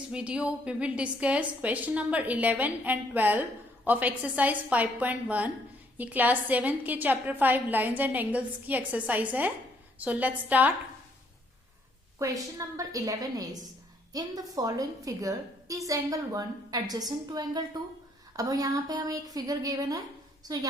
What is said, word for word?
this video we will discuss question number eleven and twelve of exercise five point one. ये class seventh के chapter five lines and angles की exercise है. So let's start. Question number eleven is, in the following figure is angle one adjacent to angle two. अब यहाँ पे हमें एक figure given है. So